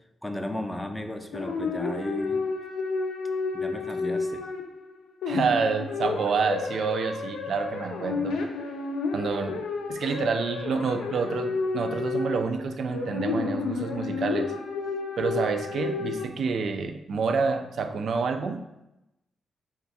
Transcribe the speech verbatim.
Cuando éramos más amigos, pero pues ya ahí, ya me cambiaste. Esa bobada, sí, obvio, sí, claro que me acuerdo. Cuando, es que literal, lo, lo- lo otro- nosotros dos somos los únicos que nos entendemos en esos gustos musicales. Pero ¿sabes qué? ¿Viste que Mora sacó un nuevo álbum?